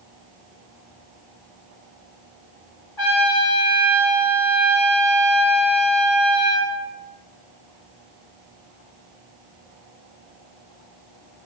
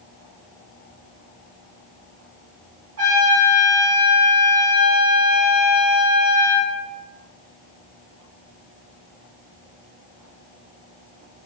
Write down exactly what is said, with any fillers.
(no speech)